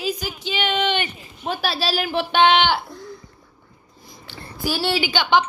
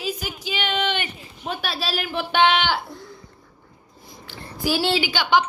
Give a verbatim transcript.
It's so cute. Botak jalan botak. Sini dekat papa.